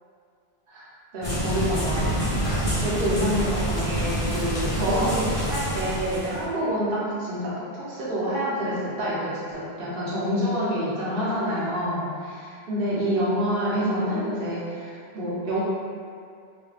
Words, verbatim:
Per 그래도 그 졸업할 때 한국 온 딱 진짜 그 턱스도 하얀 드레스 딱 입고 진짜 약간 정중하게 입장을 하잖아요. 근데 이 영화에서는 이제 뭐 영